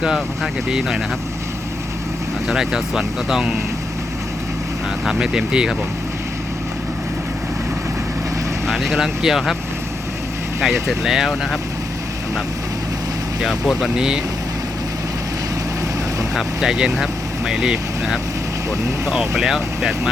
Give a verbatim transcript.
ก็ค่อนข้างจะดีหน่อยนะครับชาวไร่ชาวสวนก็ต้องทำให้เต็มที่ครับผมอันนี้กำลังเกี่ยวครับใกล้จะเสร็จแล้วนะครับสำหรับเกี่ยวโพดวันนี้คนขับใจเย็นครับไม่รีบนะครับฝนก็ออกไปแล้วแดดมา